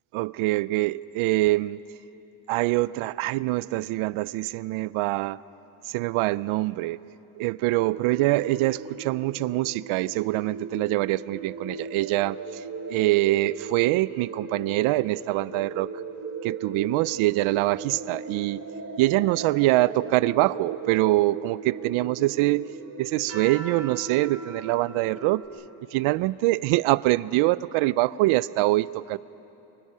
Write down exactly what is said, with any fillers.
Ok, ok. em, hay otra. Ay, no, esta sí, banda, sí se me va, se me va el nombre. Eh, pero, pero ella, ella escucha mucha música y seguramente te la llevarías muy bien con ella. Ella eh, fue mi compañera en esta banda de rock que tuvimos y ella era la bajista. Y, y ella no sabía tocar el bajo, pero como que teníamos ese, ese sueño, no sé, de tener la banda de rock. Y finalmente aprendió a tocar el bajo y hasta hoy toca